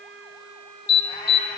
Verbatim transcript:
(no speech)